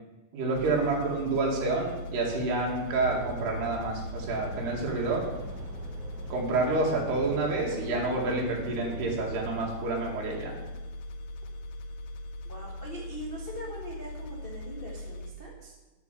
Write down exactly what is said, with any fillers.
Yo lo quiero armar con un Dual Xeon y así ya nunca comprar nada más. O sea, tener el servidor, comprarlo, o sea, todo de una vez y ya no volver a invertir en piezas, ya nomás pura memoria ya. Wow. Oye, ¿y no sería buena idea como tener inversionistas?